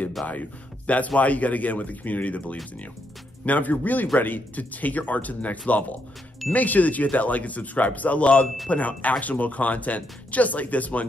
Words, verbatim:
value. That's why you got to get in with the community that believes in you. Now, if you're really ready to take your art to the next level, make sure that you hit that like and subscribe, because I love putting out actionable content just like this one.